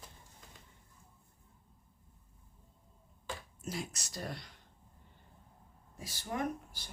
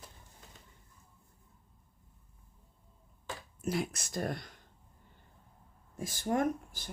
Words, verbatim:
next to this one. So